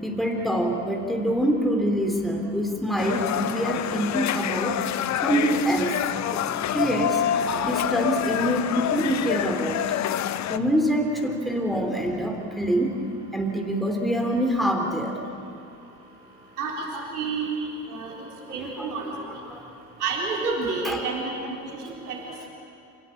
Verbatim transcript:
People talk, but they don't truly listen. We smile, but we are thinking about something else. It creates distance even with people we care about. Moments that should feel warm end up feeling empty because we are only half there. Uh, it's feel uh, it's painful honestly. I miss the days when conversation felt